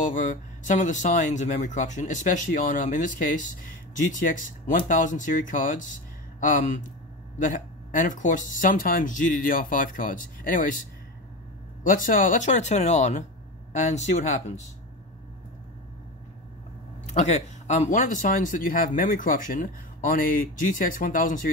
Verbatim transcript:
over some of the signs of memory corruption, especially on, um, in this case, G T X one thousand series cards, um, that, and of course, sometimes G D D R five cards. Anyways, let's, uh, let's try to turn it on and see what happens. Okay, um, one of the signs that you have memory corruption on a G T X one thousand series